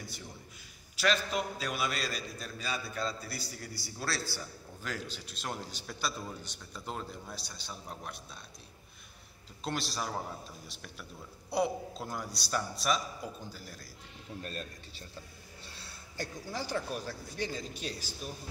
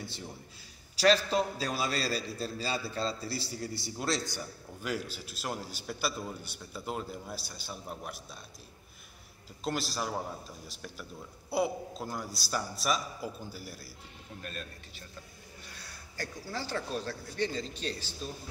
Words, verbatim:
dimensioni. Certo devono avere determinate caratteristiche di sicurezza, ovvero se ci sono degli spettatori, gli spettatori devono essere salvaguardati. Come si salvaguardano gli spettatori? O con una distanza o con delle reti. Con delle reti, certamente. Ecco, un'altra cosa che viene richiesto